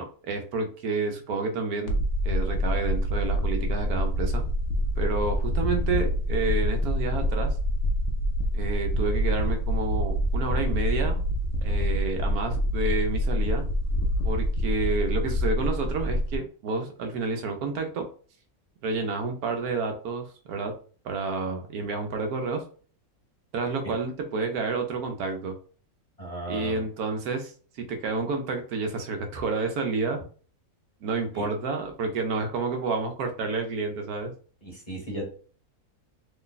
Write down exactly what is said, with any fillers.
Es porque supongo que también eh, recae dentro de las políticas de cada empresa. Pero justamente eh, en estos días atrás eh, tuve que quedarme como una hora y media eh, a más de mi salida, porque lo que sucede con nosotros es que vos al finalizar un contacto rellenás un par de datos, ¿verdad? Para, y envías un par de correos, tras lo cual te puede caer otro contacto. Y Ah, entonces, si te cae un contacto y ya se acerca tu hora de salida, no y, importa, porque no es como que podamos cortarle al cliente, ¿sabes? y sí, sí, ya